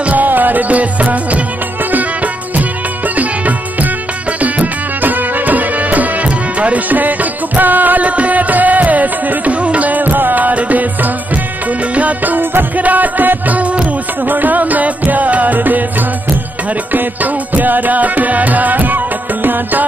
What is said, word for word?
वार देसा हर शे इकबाल तेरे सिर तू मैं वार देसा दुनिया तू बखरा ते तू सोहना मैं प्यार देसा हर के तू प्यारा प्यारा अखियां दा